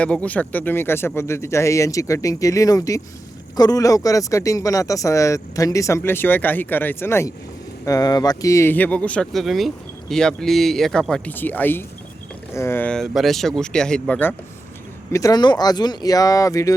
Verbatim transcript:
बघू शकता तुम्ही कशा पद्धतीची आहे. यांची कटिंग केली नव्हती, करू लवकरच कटिंग, पण आता स थंडी संपल्याशिवाय काही करायचं नाही. बाकी हे बघू शकता तुम्ही, ही आपली एका पाठीची आई. बऱ्याचशा गोष्टी आहेत बघा मित्रांनो. अजून या व्हिडिओ